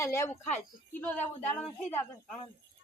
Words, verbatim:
લેવું ખાય કિલો લેવું દાડા થઈ જતો ઘણો